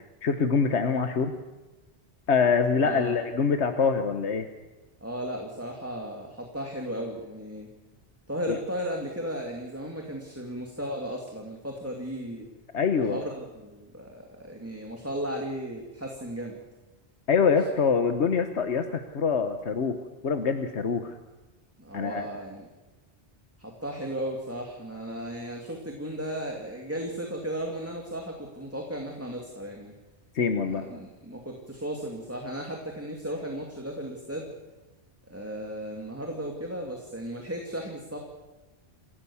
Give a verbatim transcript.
شفت الجون بتاع امام عاشور؟ آه قصدي لا، اه الجون بتاع طاهر ولا ايه؟ اه لا بصراحة حطها حلو قوي يعني. طاهر طاهر قبل كده يعني زمان ما كانش بالمستوى ده اصلا، الفترة دي ايوه. الحوار آه، يعني ما شاء الله عليه اتحسن جامد. ايوه يا اسطى، والجون يا اسطى، يا اسطى الكوره صاروخ، الكوره بجد صاروخ. هو انا يعني حطها حلو قوي بصراحة. انا أنا يعني شفت الجون ده جالي ثقة كده، رغم ان انا بصراحة كنت متوقع ان احنا هنخسر يعني. سيم ما, والله. ما كنتش واثق بصراحة، انا حتى كان نفسي اروح الماتش ده في الاستاد آه النهارده وكده، بس يعني ما لحقتش احجز طبعا.